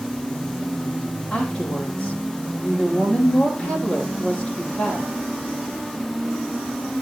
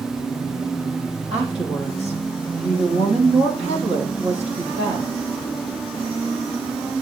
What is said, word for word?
Afterwards, neither woman nor peddler was to be found.